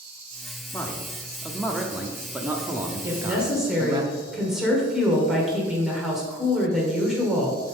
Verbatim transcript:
Body. Of moderate length, but not for long. If necessary, conserve fuel by keeping the house cooler than usual.